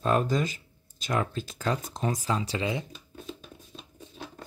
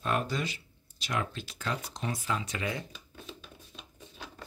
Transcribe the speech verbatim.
Powder çarpı iki kat konsantre.